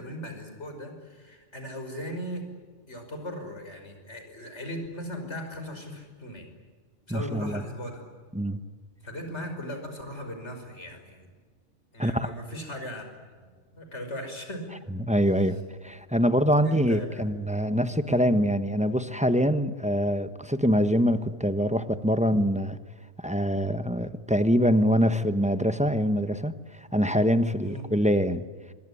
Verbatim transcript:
كمان بعد الاسبوع ده انا اوزاني يعتبر يعني عيلة مثلا بتاع خمسة وعشرين في المية ما بسبب شاء الراحه الله. الاسبوع ده. مم. فجت معايا كلها بصراحه بالنفع يعني، يعني ما فيش حاجه كانت وحشه. ايوه ايوه. انا برضو انت عندي كان نفس الكلام. يعني انا بص حاليا آه، قصتي مع الجيم، انا كنت بروح بتمرن آه، تقريبا وانا في المدرسه، ايام المدرسه. انا حاليا في الكليه يعني.